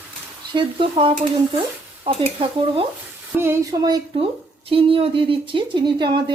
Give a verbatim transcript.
সেদ্ধ হওয়া পর্যন্ত অপেক্ষা করব। আমি এই সময় একটু চিনিও দিয়ে দিচ্ছি। চিনিটা আমাদের